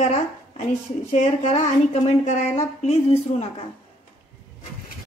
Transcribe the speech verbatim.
करा आणि शेअर करा आणि कमेंट करायला प्लीज विसरू नका।